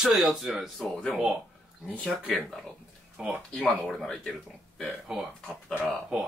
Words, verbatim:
ちゃいやつじゃないですか。そう、でもにひゃくえんだろって、今の俺ならいけると思って買ったら